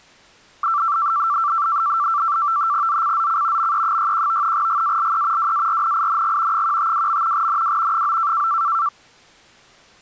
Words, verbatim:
(no speech)